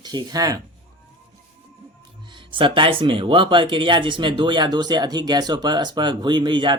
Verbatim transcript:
ठीक है। सत्ताईस में वह प्रक्रिया जिसमें दो या दो से अधिक गैसों परस्पर घुल मिल जाती